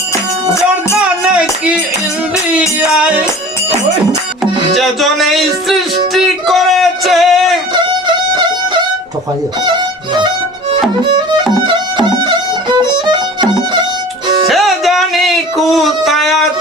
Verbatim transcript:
জর্দানে কি ইন্ডিয়ায় যেজনে সৃষ্টি করেছে সে জানি কোথায়